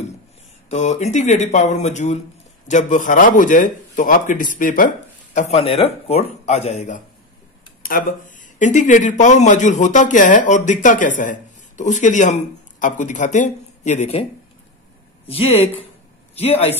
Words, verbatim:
तो integrated power module जब खराब हो जाए तो आपके डिस्प्ले पर एफ वन एरर कोड आ जाएगा। अब इंटीग्रेटेड पावर मॉड्यूल होता क्या है और दिखता कैसा है, तो उसके लिए हम आपको दिखाते हैं। ये देखें, ये एक ये आईसी